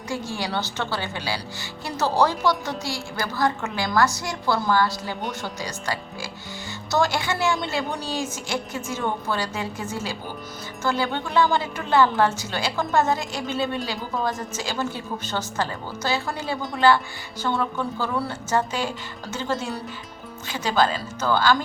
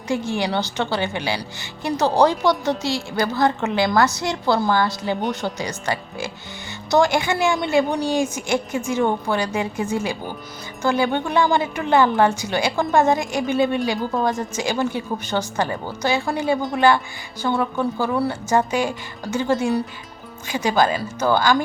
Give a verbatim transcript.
গিয়ে নষ্ট করে ফেলেন, কিন্তু ওই পদ্ধতি ব্যবহার করলে মাসের পর মাস লেবু সতেজ থাকবে। তো এখানে আমি লেবু নিয়েছি এক কেজিরও উপরে দেড় কেজি লেবু। তো লেবুগুলো আমার একটু লাল লাল ছিল। এখন বাজারে এভেলেবেল লেবু পাওয়া যাচ্ছে, এমনকি খুব সস্তা লেবু। তো এখনই লেবুগুলা সংরক্ষণ করুন যাতে দীর্ঘদিন খেতে পারেন। তো আমি